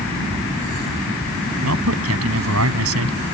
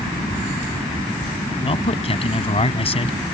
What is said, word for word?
"Well put, Captain Everard," I said.